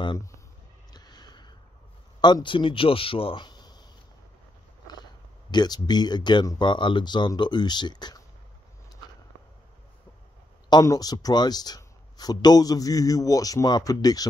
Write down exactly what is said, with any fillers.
Man. Anthony Joshua gets beat again by Alexander Usyk. I'm not surprised. For those of you who watched my prediction